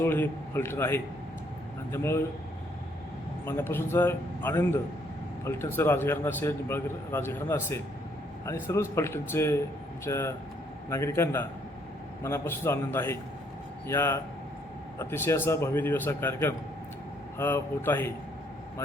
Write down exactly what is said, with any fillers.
हे फलटण आहे आणि त्यामुळं मनापासूनचा आनंद फलटणचं राजघराणं असेल, निंबाळकर राजघराणं असेल आणि सर्वच फलटणचे आमच्या नागरिकांना मनापासूनचा आनंद आहे. या अतिशय असा भव्य दिवस कार्यक्रम हा होत आहे.